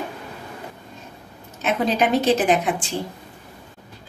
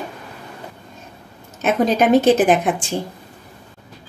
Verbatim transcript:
এখন এটা আমি কেটে দেখাচ্ছি।